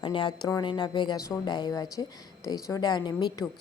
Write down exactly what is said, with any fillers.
અને આ ત્રણ એના ભેગા સોડા આવ્યા છે, તો એ સોડા અને મીઠું